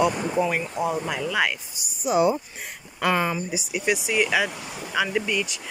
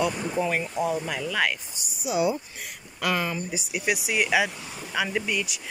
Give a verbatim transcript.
up going all my life. So um this, if you see at on the beach,